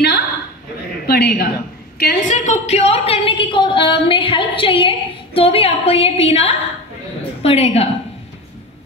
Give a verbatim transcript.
ना पड़ेगा। कैंसर को क्योर करने की में हेल्प चाहिए तो भी आपको ये पीना पड़ेगा।